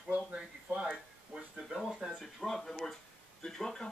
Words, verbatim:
twelve ninety-five was developed as a drug. In other words, the drug company